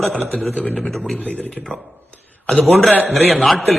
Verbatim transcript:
களத்தில் இருக்க வேண்டும் என்று முடிவு செய்திருக்கின்றோம். அதுபோன்ற நிறைய நாட்கள்